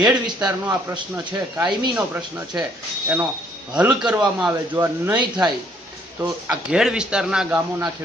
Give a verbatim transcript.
ખેડ વિસ્તારનો આ પ્રશ્ન છે, કાયમીનો પ્રશ્ન છે, એનો હલ કરવામાં આવે. જો આ નહીં થાય તો આ ખેડ વિસ્તારના ગામોના